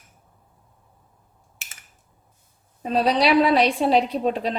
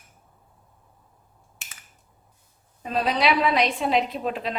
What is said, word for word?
நம்ம வெங்காயம்லாம் நைஸாக நறுக்கி போட்டுக்கணும்.